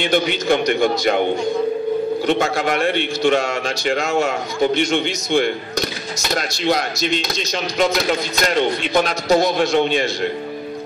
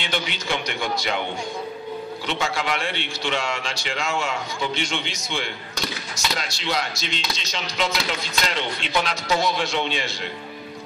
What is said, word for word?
Niedobitkom tych oddziałów. Grupa kawalerii, która nacierała w pobliżu Wisły, straciła dziewięćdziesiąt procent oficerów i ponad połowę żołnierzy.